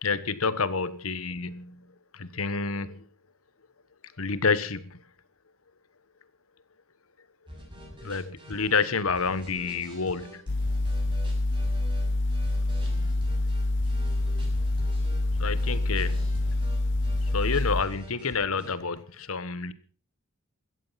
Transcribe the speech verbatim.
Like you talk about the, I think leadership, like leadership around the world. So I think, uh, so you know, I've been thinking a lot about some